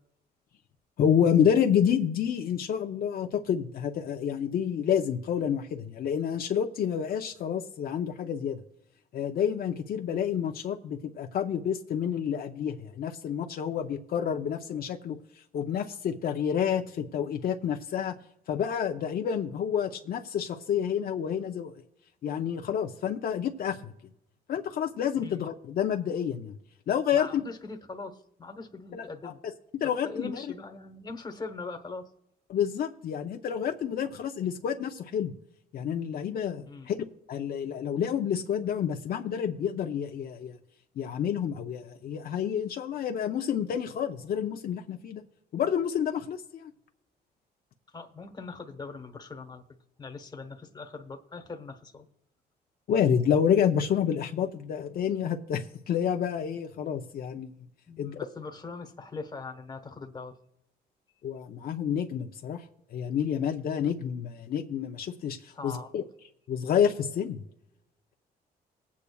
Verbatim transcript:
هو مدرب جديد دي ان شاء الله اعتقد هت... يعني دي لازم قولا واحدا يعني، لان انشيلوتي ما بقاش خلاص عنده حاجه زياده. دايما كتير بلاقي الماتشات بتبقى كابي بيست من اللي قبليها، يعني نفس الماتش هو بيتكرر بنفس مشاكله وبنفس التغييرات في التوقيتات نفسها، فبقى تقريبا هو نفس الشخصيه هنا وهنا زي يعني خلاص، فانت جبت اخرك كده، فانت خلاص لازم تتغير، ده مبدئيا يعني. لو غيرت ما عندوش جديد خلاص، ما عندوش جديد يقدمه، بس انت لو غيرت يمشي بقى يعني، يمشي وسيبنا بقى خلاص. بالظبط، يعني انت لو غيرت المدرب خلاص السكواد نفسه حلو، يعني اللعيبه حلو لو لعبوا بالسكواد ده، بس مع مدرب يقدر يعاملهم او هي ان شاء الله هيبقى موسم تاني خالص غير الموسم اللي احنا فيه ده، وبرده الموسم ده ما خلصش يعني. اه ممكن ناخد الدوري من برشلونه على فكره، احنا لسه بننافس لاخر بر... اخر نفس اهو. وارد لو رجعت برشلونه بالاحباط ده تاني هتلاقيها بقى ايه خلاص يعني. بس برشلونه مستحلفه يعني انها تاخد الدوري، ومعاهم نجم بصراحه، يمين يامال ده نجم نجم ما شفتش، آه. وصغير وصغير في السن.